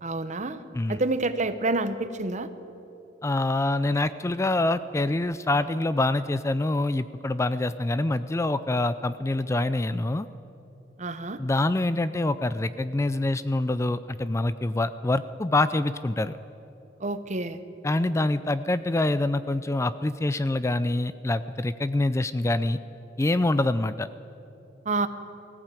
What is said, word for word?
అవునా? హ్మ్. అయితే మీకట్లా ఎప్పుడైనా అనిపిచ్చిందా? ఆహ్, నేను యాక్చువల్‌గా కెరీర్ స్టార్టింగ్‌లో బానే చేశాను. ఇప్పుడు కూడా బానే చేస్తున్నాను గానీ, మధ్యలో ఒక కంపెనీలో జాయిన్ అయ్యాను. ఆహా! దానిలో ఏంటంటే, ఒక రికగ్నైజేషన్ ఉండదు. అంటే మనకి వ వర్క్ బా చేపించుకుంటారు. ఓకే. కానీ దానికి తగ్గట్టుగా ఏదన్నా కొంచెం అప్రిసియేషన్‌లు గాని, లేకపోతే రికగ్నైజేషన్ గాని ఏముండదనమాట. ఆ!